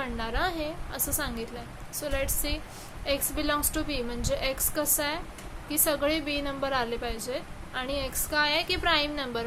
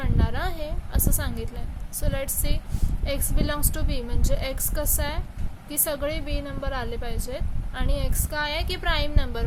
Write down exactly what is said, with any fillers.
काढणार आहे असं सांगितलंय. So let's see. X belongs to be म्हणजे एक्स कसं आहे की सगळे बी नंबर आले पाहिजे आणि एक्स काय आहे की प्राईम नंबर